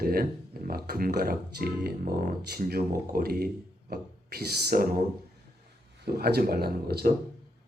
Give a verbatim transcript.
때 막 금가락지, 뭐 진주 목걸이, 막 비싼 옷 하지 말라는 거죠.